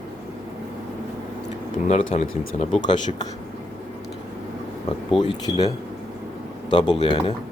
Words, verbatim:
Bunları tanıtayım sana. Bu kaşık. Bak bu ikili. Double yani.